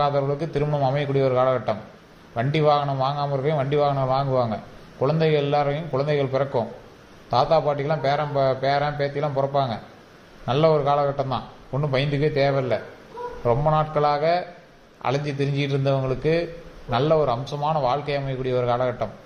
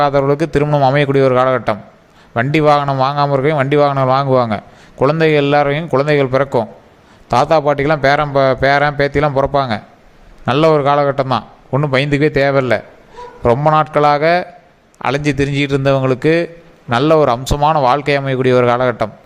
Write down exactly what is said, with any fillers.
ஆதரவுகளுக்கு திருமணம் அமையக்கூடிய ஒரு காலகட்டம். வண்டி வாகனம் வாங்காமல் இருக்கையும் வண்டி வாகனம் வாங்குவாங்க. குழந்தைகள் எல்லாரையும் குழந்தைகள் பிறக்கும். தாத்தா பாட்டிக்கெலாம் பேரன் பேரன் பேத்திலாம் பிறப்பாங்க. நல்ல ஒரு காலகட்டம் தான், ஒன்றும் பயந்துக்கவே தேவையில்லை. ரொம்ப நாட்களாக அலைஞ்சி திரிஞ்சிக்கிட்டு இருந்தவங்களுக்கு நல்ல ஒரு அம்சமான வாழ்க்கை அமையக்கூடிய ஒரு காலகட்டம்.